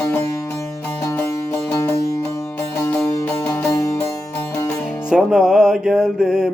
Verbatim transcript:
Sana geldim